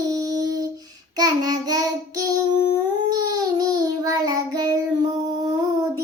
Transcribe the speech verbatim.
കനക